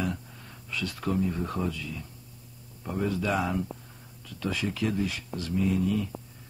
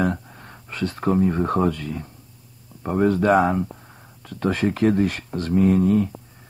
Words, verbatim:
Wszystko mi wychodzi. Powiedz, Dan, czy to się kiedyś zmieni?